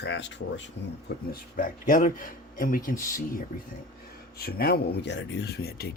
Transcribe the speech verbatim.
fast for us when we're putting this back together, and we can see everything. So now what we got to do is we got to take